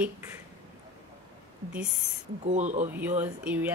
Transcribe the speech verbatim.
make this goal of yours a reality.